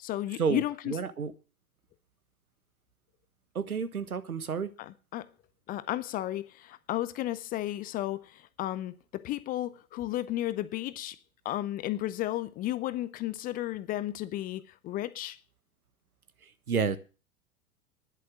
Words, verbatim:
So you you So don't cons- what? I, well, okay, you can talk. I'm sorry. uh, uh, uh, I'm sorry. I was gonna say so. Um, the people who live near the beach, um, in Brazil, you wouldn't consider them to be rich. Yeah,